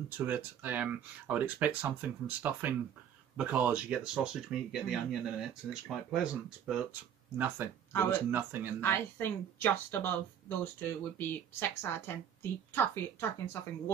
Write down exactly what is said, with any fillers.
to it. Um, I would expect something from stuffing, because you get the sausage meat, you get the mm. onion in it, and it's quite pleasant, but nothing. There I was would, nothing in there. I think just above those two would be six out of ten. The turkey, turkey and stuffing